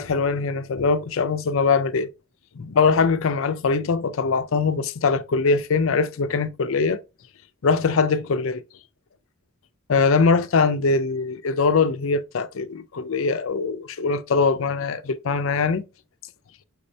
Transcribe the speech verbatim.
حلوان هنا، فاللي هو كنتش عارف أصلا أنا بعمل إيه. أول حاجة كان معايا الخريطة فطلعتها، بصيت على الكلية فين، عرفت مكان الكلية، رحت لحد الكلية. آه لما رحت عند الإدارة اللي هي بتاعت الكلية أو شؤون الطلبة بمعنى بالمعنى يعني،